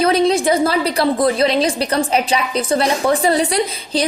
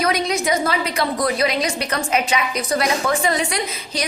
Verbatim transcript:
your English does not become good, your English becomes attractive. So when a person listens, he is